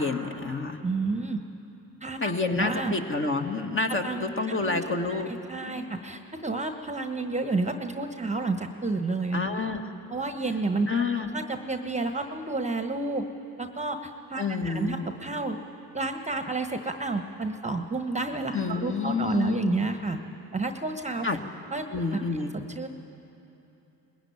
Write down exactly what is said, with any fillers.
เย็นอย่างเงี้ยค่ะ อืมถ้าถ้าเกิดว่า แต่เย็นน่าจะปิดแล้วเนาะ น่าจะ จ พลังต้องดูแลพลังคุณลูก ใช่ค่ะ ถ้าเกิดว่าพลังยังเยอะอยู่เนี่ย ก็เป็นช่วงเช้าหลังจากตื่นเลยออะา ค่ะ เพราะว่าเย็นเนี่ยมันอจะค่อนา ข้างจะเพลีย ๆ แล้วก็ต้องดูแลลูก แล้วก็ทานอาหาร ทำกับเออ ข้าว ล้างจานอะไรเสร็จก็ อ้าว มัน สอง ทุ่ม ได้เวลาอืเอาลูกเข้านอนแล้ว อย่างเงี้ยม ค่ะ แต่ถ้าช่วงเช้าคเ่นี่ะ ก็อืตื่นมาก็ยังม ๆ สดชื่น